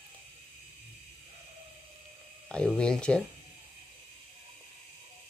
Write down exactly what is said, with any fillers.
Are you wheelchair?